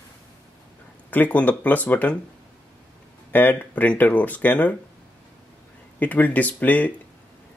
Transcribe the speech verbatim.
Click on the plus button, add printer or scanner. It will display